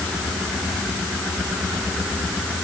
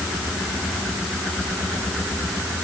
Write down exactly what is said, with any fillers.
(no speech)